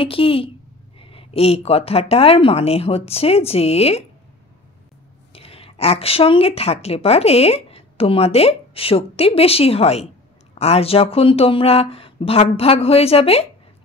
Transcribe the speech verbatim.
কি? এই কথাটার মানে হচ্ছে যে একসঙ্গে থাকলে পারে তোমাদের শক্তি বেশি হয়, আর যখন তোমরা ভাগ ভাগ হয়ে যাবে